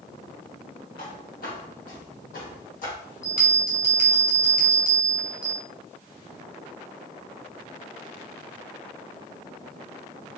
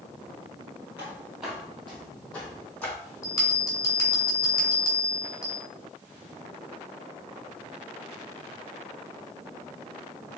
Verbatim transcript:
(no speech)